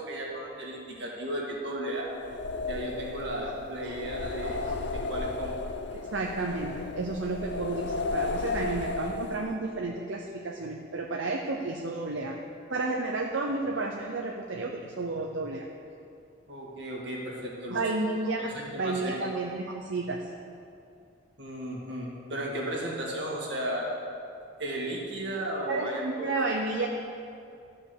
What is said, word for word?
que ya con el indicativo de qué doble A, ya yo tengo la, la idea de, de cuál es compra. Exactamente, esos son los P-códigos para receta. En el mercado encontramos diferentes clasificaciones, pero para esto queso doble A. Para generar todas mis preparaciones de repostería, queso doble A. Ok, ok, perfecto. Vainilla, vainilla también necesitas. Mm-hmm. ¿Pero en qué presentación? O sea, ¿eh, líquida o...? La vainilla